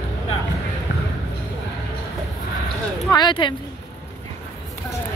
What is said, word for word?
Hỏi ơi thêm